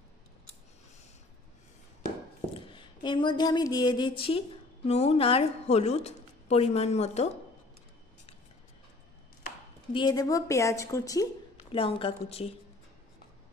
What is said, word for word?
এর মধ্যে আমি দিয়ে দিচ্ছি নুন আর হলুদ পরিমাণ মতো, দিয়ে দেব পেঁয়াজ কুচি, লঙ্কা কুচি।